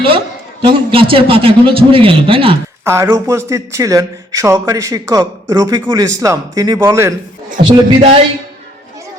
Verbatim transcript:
তখন গাছের পাতাগুলো ঝরে গেল, তাই না? আর উপস্থিত ছিলেন সহকারী শিক্ষক রফিকুল ইসলাম। তিনি বলেন, আসলে বিদায়